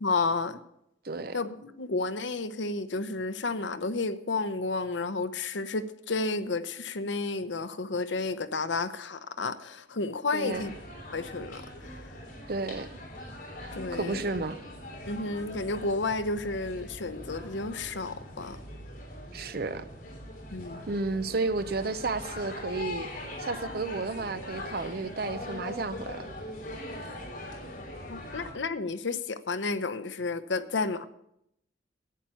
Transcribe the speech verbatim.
啊，要对。国内可以就是上哪都可以逛逛，然后吃吃这个，吃吃那个，喝喝这个，打打卡，很快一天就对回去了。对，可不是对，吗？嗯哼，感觉国外就是选择比较少吧。是。嗯，嗯，所以我觉得下次可以，下次回国的话，可以考虑带一副麻将回来。那那你是喜欢那种就是跟在马